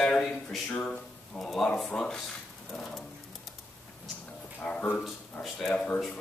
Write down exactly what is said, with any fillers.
Saturday, for sure, on a lot of fronts. Um, uh, I hurt, our staff hurts for